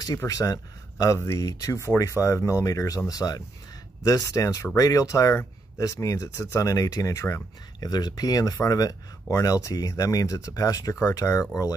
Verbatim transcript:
sixty percent of the two forty-five millimeters on the side. This stands for radial tire. This means it sits on an eighteen inch rim. If there's a P in the front of it or an L T, that means it's a passenger car tire or a light